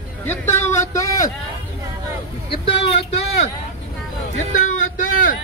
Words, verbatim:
యుద్ధం వద్దు యుద్ధం వద్దు యుద్ధం వద్దు